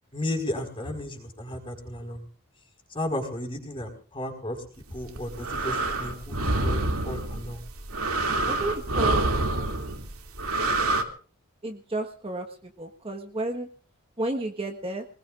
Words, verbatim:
Immediately after, that means you must have had that all along. So how about for you? Do you think that power corrupts people, or does it just reveal who you were all along? I think um, it just corrupts people because when when you get there